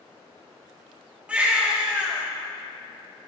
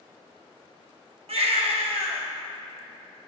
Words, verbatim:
(no speech)